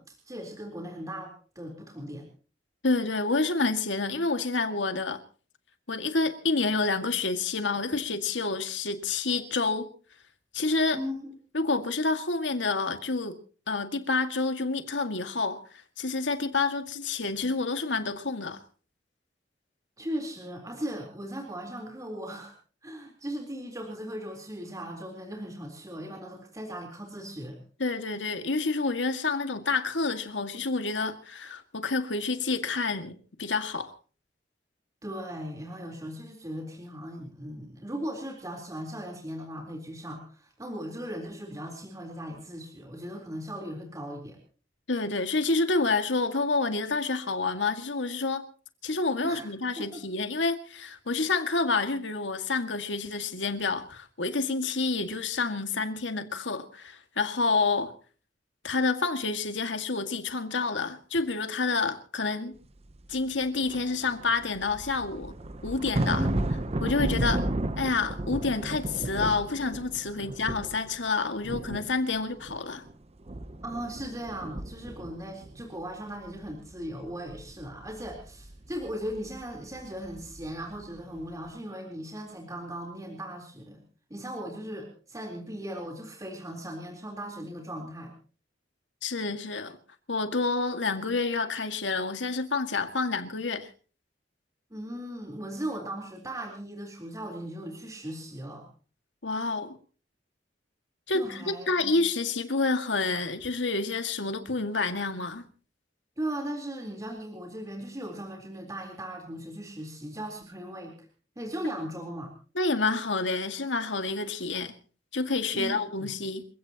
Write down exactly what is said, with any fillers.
这也是跟国内很大的不同点。对对，我也是蛮闲的，因为我现在我的我的一个一年有两个学期嘛，我一个学期有十七周。其实嗯，如果不是到后面的就呃第八周就 midterm 以后，其实在第八周之前，其实我都是蛮得空的。确实，而且我在国外上课，我就是第一周和最后一周去一下，中间就很少去了，一般都是在家里靠自学。对对对，尤其是我觉得上那种大课的时候，其实我觉得我可以回去自己看比较好。对，然后有时候就是觉得挺好像，嗯，如果是比较喜欢校园体验的话，可以去上。那我这个人就是比较倾向于在家里自学，我觉得可能效率也会高一点。对对，所以其实对我来说，我朋友问我你的大学好玩吗？其实我是说，其实我没有什么大学体验，因为我去上课吧，就比如我上个学期的时间表，我一个星期也就上三天的课，然后他的放学时间还是我自己创造的，就比如他的可能今天第一天是上八点到下午五点的，我就会觉得，哎呀，五点太迟了，我不想这么迟回家，好塞车啊，我就可能三点我就跑了。哦，是这样，就是国内就国外上大学就很自由，我也是啦。而且，这个我觉得你现在现在觉得很闲，然后觉得很无聊，是因为你现在才刚刚念大学。你像我，就是现在已经毕业了，我就非常想念上大学那个状态。是是，我多两个月又要开学了，我现在是放假放两个月。嗯，我记得我当时大一的暑假我就已经有去实习了，哇哦！就就就还大一实习不会很，就是有一些什么都不明白那样吗？对啊。但是你知道英国这边就是有专门针对大一、大二同学去实习，叫 Spring Week，也就两周嘛。那也蛮好的耶，是蛮好的一个体验，就可以学到东嗯，西。